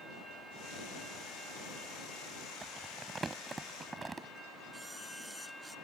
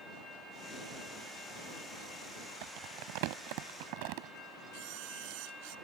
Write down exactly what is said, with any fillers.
(no speech)